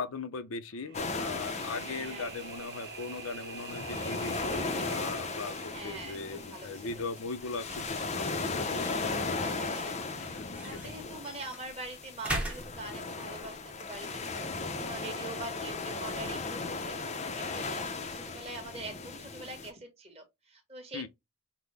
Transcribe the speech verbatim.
প্রাধান্য পায় বেশি। আ আগের গানে মনে হয় পুরোনো গানে মনে হয় যে আ প্লাস হচ্ছে হ্যাঁ, যে ভালো অ্যা ছিল। রিদম ওইগুলা খুব বেশি ভালো এখন যেহেতু মানে আমার বাড়িতে মাও যেহেতু গান এত ভালোবাসতেন তো বাড়িতে আ রেডিও বা টেপ রেকর্ডার এগুলো তো ছিল না। ছোটবেলায় আমাদের একদম ছোটবেলায় ক্যাসেট ছিল। তো সেই হুম।